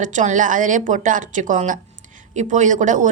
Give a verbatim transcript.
அரைச்சோம்ல அதிலே போட்டு அரைச்சிக்கோங்க. இப்போது இது கூட ஒரு